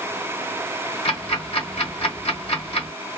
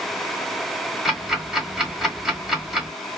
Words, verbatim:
(no speech)